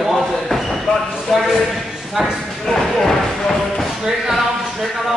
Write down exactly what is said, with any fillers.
Straighten that arm, straighten that arm.